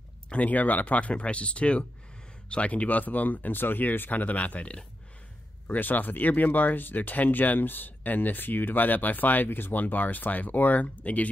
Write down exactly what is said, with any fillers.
And then here I've got approximate prices too, so I can do both of them. And so here's kind of the math I did. We're going to start off with erbium bars. They're ten gems, and if you divide that by five, because one bar is five ore, it gives you